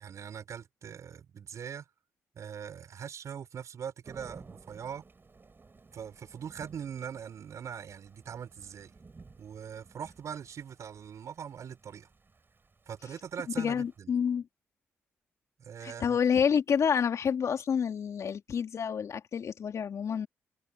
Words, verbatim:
يعني انا اكلت آه، بيتزاية آه، هشة وفي نفس الوقت كده رفيعة. ف- فالفضول خدني ان انا ان انا يعني دي اتعملت ازاي. و- فرحت بقى للشيف بتاع المطعم وقال لي الطريقة. فطريقتها طلعت سهلة بجد. جدا. مم. طب آه، قولها لي كده، انا بحب اصلا ال- البيتزا والاكل الايطالي عموما.